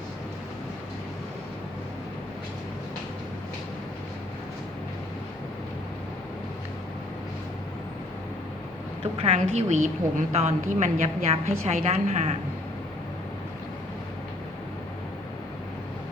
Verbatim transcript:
ทุกครั้งที่หวีผมตอนที่มันยับยับให้ใช้ด้านห่าง